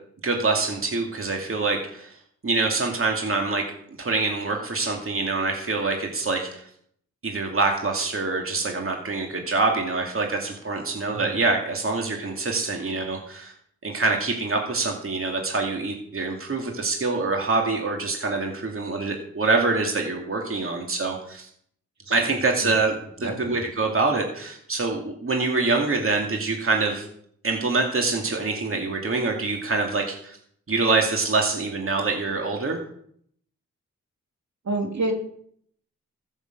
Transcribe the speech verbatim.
good lesson too, because I feel like, you know, sometimes when I'm like putting in work for something, you know, and I feel like it's like either lackluster or just like I'm not doing a good job, you know, I feel like that's important to know that, yeah, as long as you're consistent, you know, and kind of keeping up with something, you know, that's how you either improve with a skill or a hobby or just kind of improving what it, whatever it is that you're working on. So I think that's a, a good way to go about it. So when you were younger, then did you kind of implement this into anything that you were doing, or do you kind of like utilize this lesson even now that you're older?